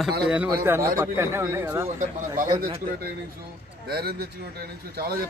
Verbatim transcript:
మన బలం తెచ్చుకునే ట్రైనింగ్స్, ధైర్యం తెచ్చుకునే ట్రైనింగ్స్ చాలా